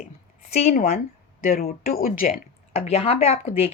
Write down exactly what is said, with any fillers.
Scene one, the root two Ujjain. अब यहाँ पे आपको देखिए